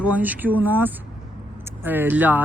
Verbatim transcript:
Тронечки у нас. Ля.